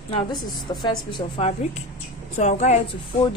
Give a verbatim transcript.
Now this is the first piece of fabric, so I'll go ahead to fold